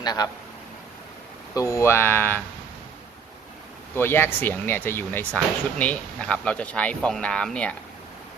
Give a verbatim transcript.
นะครับตัวตัวแยกเสียงเนี่ยจะอยู่ในสายชุดนี้นะครับเราจะใช้ฟองน้ำเนี่ย